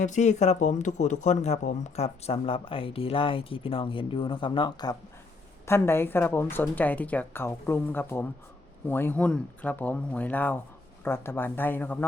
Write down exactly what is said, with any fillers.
เอ เอฟ ซี ครับผมทุกคู่ทุกคนครับผมครับสำหรับ ไอ ดี ไลน์ ที่พี่น้องเห็นอยู่นะครับเนาะครับท่านใดครับผมสนใจที่จะเข้ากลุ่มครับผมหวยหุ้นครับผมหวยลาวรัฐบาลไทยนะครับเนาะ